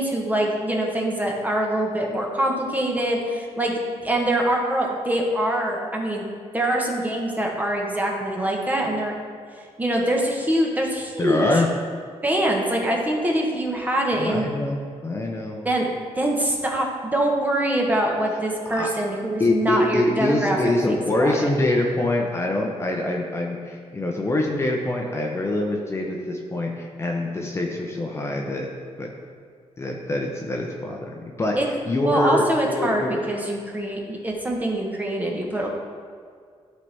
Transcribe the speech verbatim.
who like, you know, things that are a little bit more complicated. Like, and there are, they are, I mean, there are some games that are exactly like that. And they're, you know, there's a huge, there's huge there are. fans. Like, I think that if you had it in, I know, I know. then, then stop. Don't worry about what this person who is it, not it, your it demographic is, it is a worrisome data point. I don't, I, I, I, you know, it's a worrisome data point. I have very limited data at this point, and the stakes are so high that, but that, that it's that it's bothering me. But it, well, also it's hard because you create. It's something you created. You put